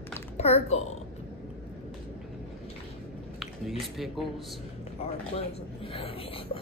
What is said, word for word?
Purple. These pickles are pleasant.